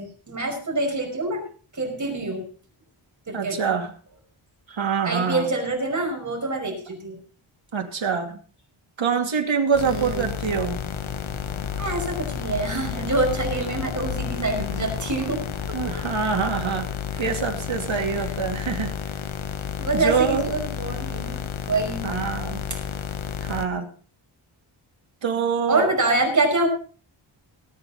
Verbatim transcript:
Match तो देख लेती हूँ बट खेलती भी हूँ क्रिकेट। अच्छा। हाँ आईपीएल हाँ। चल रहे थे ना, वो तो मैं देख रही थी। अच्छा, कौन सी टीम को सपोर्ट करती हो? हाँ, ऐसा कुछ नहीं है यार, जो अच्छा खेले मैं तो उसी की साइड जाती हूँ। हाँ हाँ हाँ, ये सबसे सही होता है। वो जो जैसे किसी को वही। हाँ हाँ, तो और बताओ यार क्या क्या